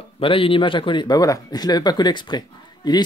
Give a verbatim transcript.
Bah là, il y a une image à coller. Bah voilà, je l'avais pas collé exprès. Il est